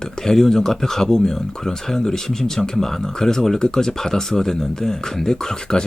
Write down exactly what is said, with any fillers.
대리운전 카페 가보면 그런 사연들이 심심치 않게 많아. 그래서 원래 끝까지 받았어야 됐는데 근데 그렇게까지